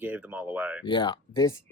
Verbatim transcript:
gave them all away. Yeah. This